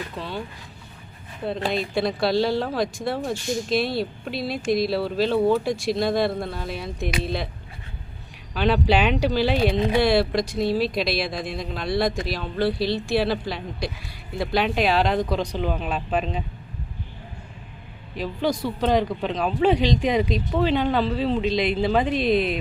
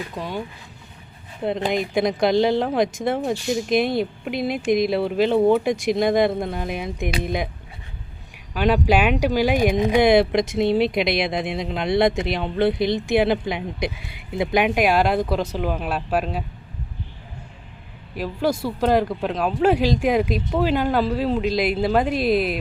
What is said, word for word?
இருக்கும் பாருங்கள். இத்தனை கல்லெல்லாம் வச்சு தான் வச்சுருக்கேன், எப்படின்னே தெரியல. ஒருவேளை ஓட்டை சின்னதாக இருந்தனாலையான்னு தெரியல. ஆனால் பிளான்ட்டு மேலே எந்த பிரச்சனையுமே கிடையாது, அது எனக்கு நல்லா தெரியும். அவ்வளோ ஹெல்த்தியான பிளான்ட்டு. இந்த பிளான்ட்டை யாராவது குறை சொல்லுவாங்களா? பாருங்கள் எவ்வளோ சூப்பராக இருக்குது பாருங்கள், அவ்வளோ ஹெல்த்தியாக இருக்குது. இப்போது என்னால் நம்பவே முடியல. இந்த மாதிரி